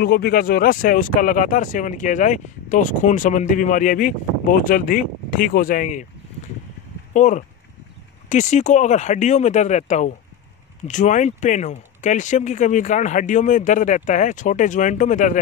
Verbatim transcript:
फूलगोभी का जो रस है उसका लगातार सेवन किया जाए तो खून संबंधी बीमारियां भी बहुत जल्द ही ठीक हो जाएंगी। और किसी को अगर हड्डियों में दर्द रहता हो, ज्वाइंट पेन हो, कैल्शियम की कमी के कारण हड्डियों में दर्द रहता है, छोटे ज्वाइंटों में दर्द